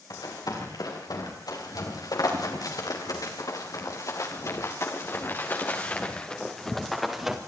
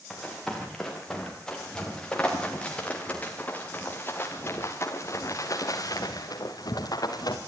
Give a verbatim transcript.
(no speech)